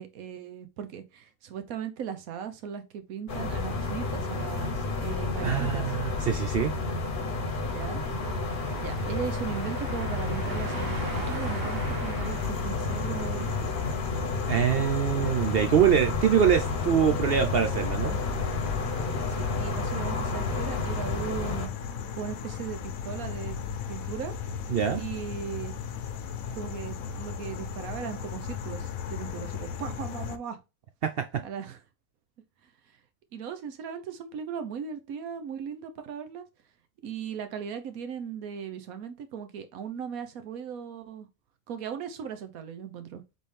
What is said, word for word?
eh, porque supuestamente las hadas son las que pintan a las monitas, a las eh, marionetas, Sí, sí, sí. ¿ya? Ya, ella hizo un invento como para pintarlas en ah, bueno, tenemos que pintar esto, pinceles. Eh, de ahí, ¿cómo le, típico les tuvo problemas para hacerlo, ¿no? Sí, y básicamente, ¿sabes qué era? Era un, como una especie de pistola de pintura Ya. y como que lo que disparaba eran como círculos de pintura, así como ¡pua, pua, pua, pua, pua! A la- Y no, sinceramente son películas muy divertidas, muy lindas para verlas. Y la calidad que tienen de visualmente, como que aún no me hace ruido. Como que aún es súper aceptable, yo encuentro.